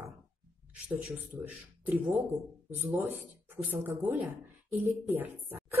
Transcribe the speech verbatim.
Что чувствуешь? Тревогу, злость, вкус алкоголя или перца?